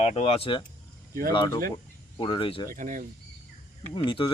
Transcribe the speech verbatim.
auto আছে, auto পড়ে রয়েছে এখানে মৃত